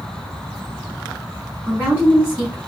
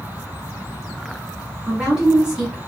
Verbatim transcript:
Routing in escape.